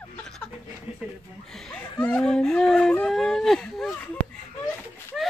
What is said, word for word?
Na, na, na.